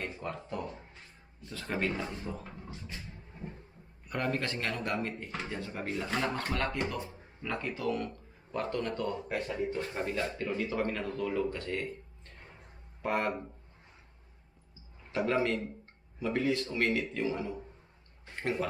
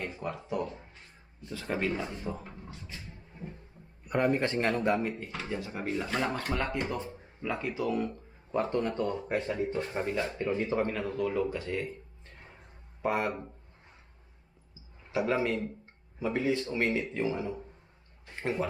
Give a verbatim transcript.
Yung kwarto. Ito sa kabila ito. Marami kasing anong gamit eh diyan sa kabila. Mas malaki to. Malaki tong kwarto na to kaysa dito sa kabila. Pero dito kami natutulog kasi pag taglamig, mabilis uminit yung ano, yung kwarto.